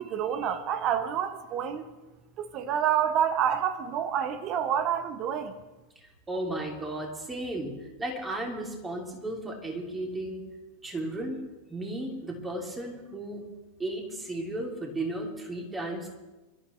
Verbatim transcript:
grown up and everyone's going to figure out that I have no idea what I'm doing. Oh my god, same. Like I'm responsible for educating children. Me, the person who ate cereal for dinner three times